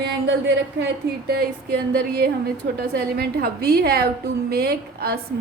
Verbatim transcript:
angle दे रखा है theta, इसके अंदर ये हमें छोटा सा element we have to make a